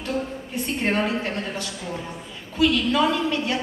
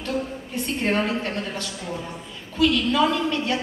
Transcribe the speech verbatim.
che si creano all'interno della scuola. Quindi non immediatamente